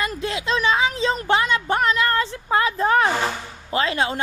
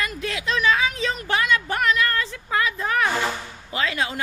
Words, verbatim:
Nandito na ang iyong bana-bana si Father. Hoy, nauna